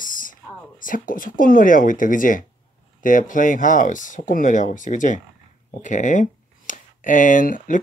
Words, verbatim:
새꽃, 소꿉놀이 하고 있다, 그지? They're playing house. 소꿉놀이 하고 있어, 그지? Okay. And look